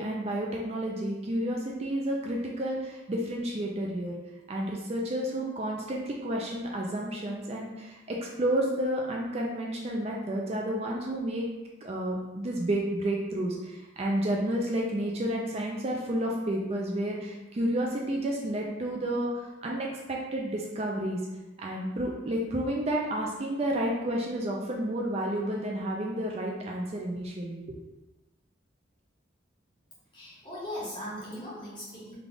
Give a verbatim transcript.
and biotechnology, curiosity is a critical differentiator here, and researchers who constantly question assumptions and explores the unconventional methods are the ones who make uh, these big breakthroughs. And journals like Nature and Science are full of papers where curiosity just led to the unexpected discoveries, and pro- like proving that asking the right question is often more valuable than having the right answer initially. Oh yes, and you know, like speaking